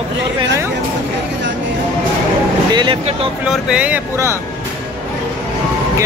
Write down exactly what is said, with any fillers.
Floor पे है ना ये, डी एल एफ के टॉप फ्लोर पे है ये पूरा।